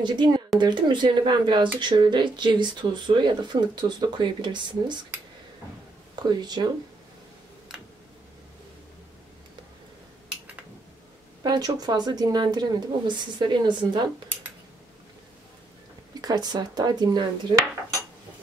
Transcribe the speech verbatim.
Önce dinlendirdim. Üzerine ben birazcık şöyle ceviz tozu ya da fındık tozu da koyabilirsiniz. Koyacağım. Ben çok fazla dinlendiremedim ama sizler en azından birkaç saat daha dinlendirin.